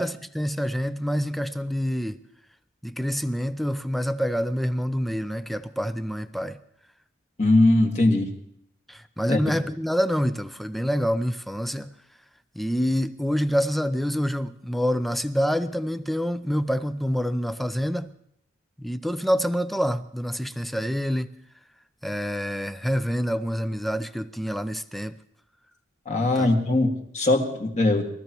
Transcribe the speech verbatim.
assistência a gente, mas em questão de, de crescimento, eu fui mais apegado ao meu irmão do meio, né? Que é por parte de mãe e pai. Hum, entendi. Mas eu não me É, arrependo de nada não, Ítalo. Foi bem legal a minha infância. E hoje, graças a Deus, hoje eu moro na cidade e também tenho. Meu pai continua morando na fazenda. E todo final de semana eu tô lá, dando assistência a ele, é, revendo algumas amizades que eu tinha lá nesse tempo. ah, Então, então, só, é,